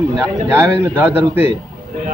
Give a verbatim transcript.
న్యాయం మీద దాడి జరిగితే